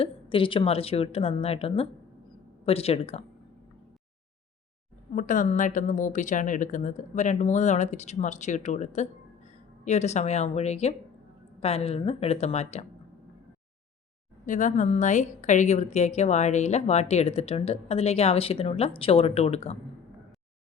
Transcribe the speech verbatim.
തിരിച്ചും മറിച്ചു വിട്ട് നന്നായിട്ടൊന്ന് പൊരിച്ചെടുക്കാം. മുട്ട നന്നായിട്ടൊന്ന് മൂപ്പിച്ചാണ് എടുക്കുന്നത്. അപ്പോൾ രണ്ട് മൂന്ന് തവണ തിരിച്ചും മറിച്ചു ഇട്ട് കൊടുത്ത് ഈ ഒരു സമയമാകുമ്പോഴേക്കും പാനിൽ നിന്ന് എടുത്ത് മാറ്റാം. ഇതാ നന്നായി കഴുകി വൃത്തിയാക്കിയ വാഴയില വാട്ടിയെടുത്തിട്ടുണ്ട്. അതിലേക്ക് ആവശ്യത്തിനുള്ള ചോറിട്ട് കൊടുക്കാം.